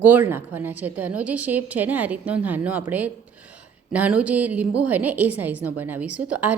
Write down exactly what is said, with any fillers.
ગોળ નાખવાના છે. તો એનો જે શેપ છે ને આ રીતનો નાનો આપણે નાનું જે લીંબુ હોય ને એ સાઇઝનો બનાવીશું. તો આ